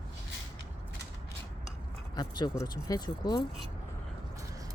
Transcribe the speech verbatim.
앞쪽으로 좀 해주고